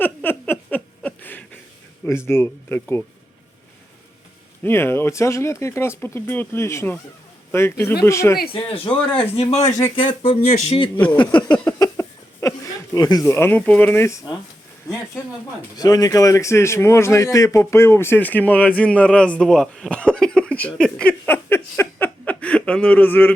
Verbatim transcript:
Ось до тако. Ні, оця жилетка якраз по тобі отлично. Так як ти любиш ще... Це Жора, знімай жакет по м'ящиту. Ось до, а ну повернись. А? Ні, все нормально. Все, да? Ніколай Олексійович, можна йти я... по пиву в сільський магазин на раз-два. А ну чекай. А ну розверни.